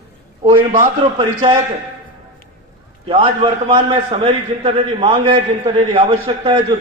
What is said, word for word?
वो इन मात्र परिचायक है कि आज वर्तमान में समय की जिन तरह की मांग है, जिन तरह की आवश्यकता है, जो